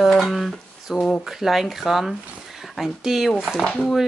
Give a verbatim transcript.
ähm, so Kleinkram. Ein Deo für Jul.